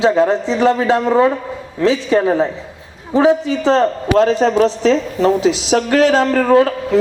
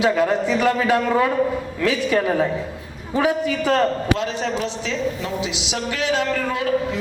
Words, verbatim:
घरातीला बी डांगर रोड मीच केलेला आहे. पुढंच इथं वारेसाहेब रस्ते नव्हते, सगळे डांबरी रोड